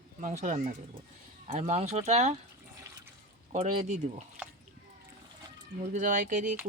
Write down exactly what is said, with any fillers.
মাংস রান্না করব। আর মাংসটা কড়াইয়ে দিয়ে দেবো। মুরগি জবাই করি